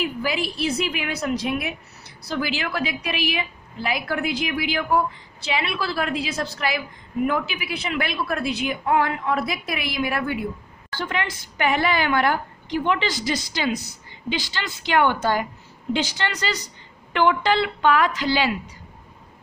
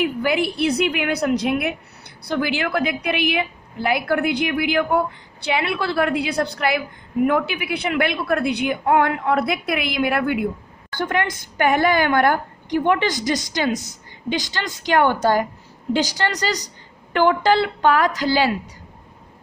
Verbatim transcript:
Very easy way में समझेंगे। So video को देखते रहिए, लाइक कर दीजिए वीडियो को, चैनल को कर दीजिए सब्सक्राइब, नोटिफिकेशन बेल को कर दीजिए ऑन और देखते रहिए मेरा वीडियो। सो फ्रेंड्स, पहला है हमारा कि व्हाट इज डिस्टेंस। डिस्टेंस क्या होता है? Distance is total path length.